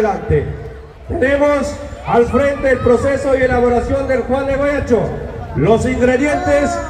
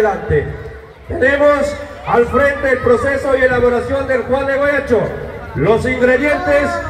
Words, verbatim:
Tenemos al frente el proceso y elaboración del Juan de Guayacho. Los ingredientes